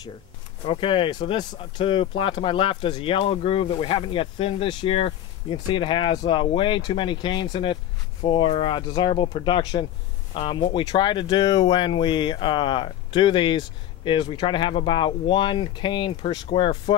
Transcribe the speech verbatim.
Sure. Okay, so this to plot to my left is a yellow groove that we haven't yet thinned this year. You can see it has uh, way too many canes in it for uh, desirable production. Um, what we try to do when we uh, do these is we try to have about one cane per square foot.